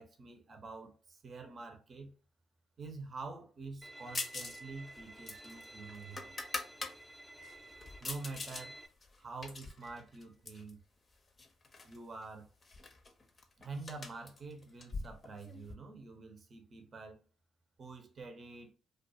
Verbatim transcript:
Me about share market is how it constantly teaches you humility. No matter how smart you think you are, and the market will surprise you. No, you will see people who studied